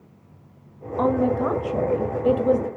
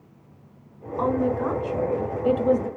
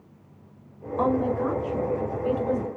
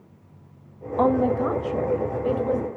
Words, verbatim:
On the contrary, it was